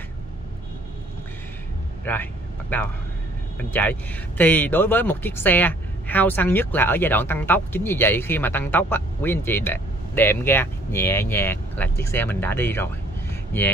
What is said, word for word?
Rồi bắt đầu mình chạy. Thì đối với một chiếc xe hao xăng nhất là ở giai đoạn tăng tốc. Chính vì vậy khi mà tăng tốc á, quý anh chị đệm ga nhẹ nhàng là chiếc xe mình đã đi rồi. Nhẹ